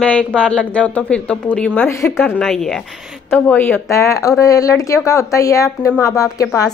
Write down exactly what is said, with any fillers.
मैं एक बार लग जाऊँ तो फिर तो पूरी उम्र करना ही है, तो वही होता है। और लड़कियों का होता ही है अपने माँ बाप के पास